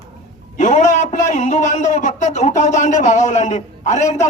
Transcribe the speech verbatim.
एवढा आपला हिंदू बांधव फक्त उठाव दांडे भागाव लांडे. अरे एकदा